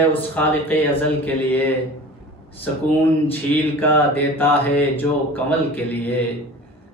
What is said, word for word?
उस खालिक़े अज़ल के लिए सुकून झील का देता है जो कमल के लिए।